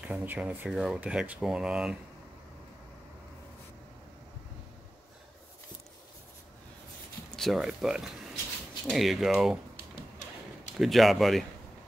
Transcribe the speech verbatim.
Kind of trying to figure out what the heck's going on. It's alright, bud. There you go. Good job, buddy.